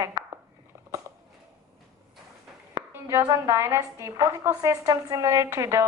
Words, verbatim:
In Joseon Dynasty, political system similar to those